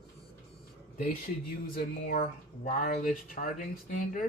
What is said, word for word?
They should use a more wireless charging standard.